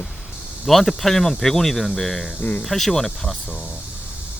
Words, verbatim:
너한테 팔리면 백 원이 되는데 음. 팔십 원에 팔았어.